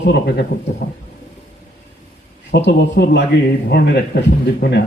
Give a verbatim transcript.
বছর অপেক্ষা করতে হয়, শত বছর লাগে এই ধরনের একটা সন্ধিক্ষণে